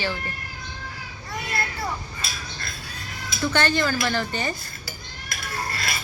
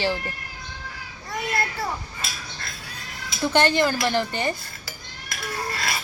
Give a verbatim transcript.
येऊ दे. तू काय जेवण बनवतेस?